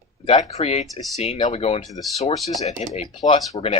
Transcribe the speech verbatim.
That creates a scene. Now we go into the sources and hit a plus. We're going to